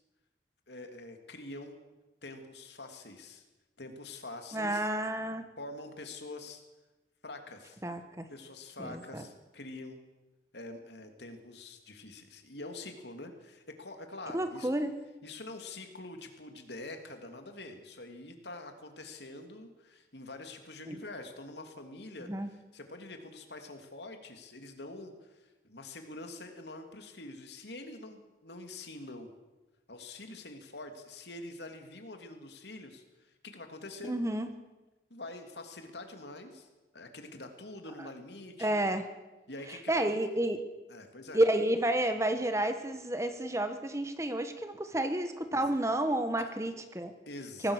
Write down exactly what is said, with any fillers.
é, é, criam tempos fáceis. Tempos fáceis ah. formam pessoas fracas. Fraca. Pessoas fracas Exato. criam é, é, tempos difíceis. E é um ciclo, né? É, é claro. Que loucura. Isso, isso não é um ciclo tipo de década, nada a ver. Isso aí está acontecendo em vários tipos de universo. Então, numa família, uhum. você pode ver quando os pais são fortes, eles dão uma segurança enorme para os filhos. E se eles não, não ensinam aos filhos serem fortes, se eles aliviam a vida dos filhos, o que, que vai acontecer? Uhum. Vai facilitar demais. Aquele que dá tudo, não dá limite. É. E aí, que que é, e, e, é, pois é. e aí vai, vai gerar esses, esses jovens que a gente tem hoje que não conseguem escutar um não ou uma crítica. Exatamente. Que é o